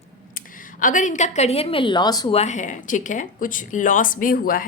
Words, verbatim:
अगर इनका करियर में लॉस हुआ है, ठीक है, कुछ लॉस भी हुआ है